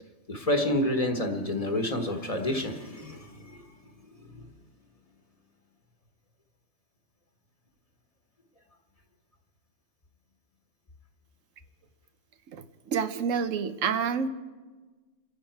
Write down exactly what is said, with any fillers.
the fresh ingredients and the generations of tradition. Definitely. And